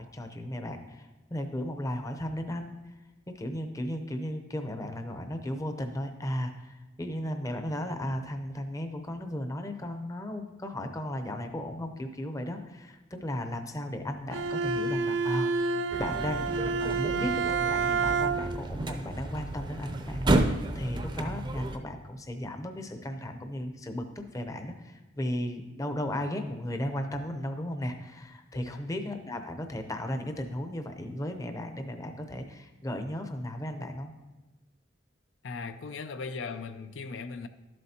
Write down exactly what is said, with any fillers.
trò chuyện mẹ bạn, có thể gửi một lời hỏi thăm đến anh, cái kiểu như kiểu như kiểu như, kêu mẹ bạn là gọi nó, kiểu, vô tình thôi. À, ví dụ như là mẹ bạn có thể nói là "À, thằng thằng em của con nó vừa nói đến con, nó có hỏi con là dạo này có ổn hông?" Kiểu kiểu vậy đó. Tức là làm sao để anh bạn có thể hiểu rằng là, ờ, bạn đang, gọi là, muốn biết được là bạn hiện tại của anh bạn có ổn hông, bạn đang quan tâm đến anh của bạn. Thì lúc đó anh của bạn cũng sẽ giảm bớt cái sự căng thẳng cũng như sự bực tức về bạn á. Vì đâu đâu ai ghét một người đang quan tâm đến mình đâu, đúng hông nè? Thì không biết á là bạn có thể tạo ra những cái tình huống như vậy với mẹ bạn để mẹ bạn có thể gợi nhớ phần nào với anh bạn hông? À, có nghĩa là bây giờ mình kêu mẹ mình là